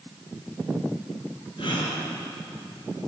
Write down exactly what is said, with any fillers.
(no speech)